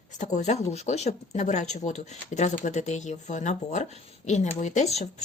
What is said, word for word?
з такою заглушкою, щоб, набираючи воду, відразу кладете її в набор і не боїтесь, щоб